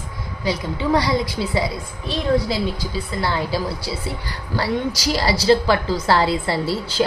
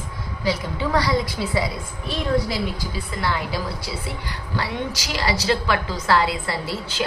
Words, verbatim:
Welcome to Mahalakshmi saris. ఈ రోజు నేను మీకు చూపిస్తున్న ఐటమ్ వచ్చేసి మంచి అజ్రక్ పట్టు సారీస్ అండి.